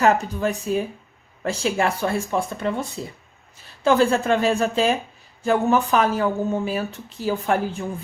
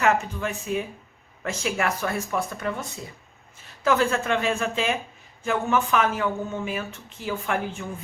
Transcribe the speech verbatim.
rápido vai ser, vai chegar a sua resposta para você. Talvez através até de alguma fala em algum momento que eu fale de um